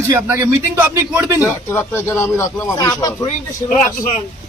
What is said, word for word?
আপনাকে মিটিং তো আপনি করবেন, আমি রাখলাম, আপনি